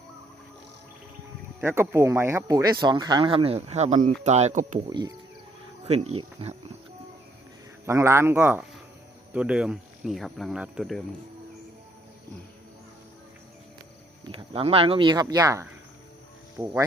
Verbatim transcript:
แล้วก็ปลูกใหม่ครับปลูกได้สองครั้งนะครับเนี่ยถ้ามันตายก็ปลูกอีกขึ้นอีกนะครับหลังร้านก็ตัวเดิมนี่ครับหลังร้านตัวเดิมนี่ครับหลังบ้านก็มีครับหญ้าปลูกไว้